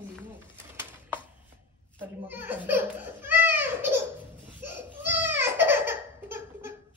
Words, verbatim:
Tadi mau